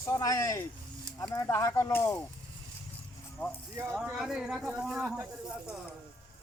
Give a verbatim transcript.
तो नहीं हमें डहा कर लो।